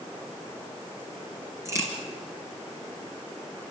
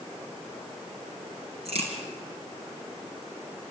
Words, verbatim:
(no speech)